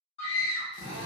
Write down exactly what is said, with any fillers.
(no speech)